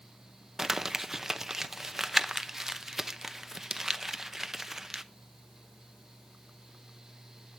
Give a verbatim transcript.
(no speech)